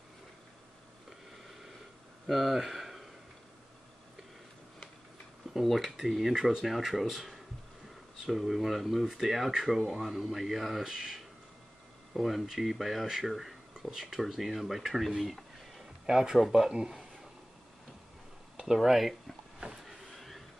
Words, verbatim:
Uh, we'll look at the intros and outros. So we want to move the outro on Oh My Gosh, O M G by Usher closer towards the end by turning the outro button to the right.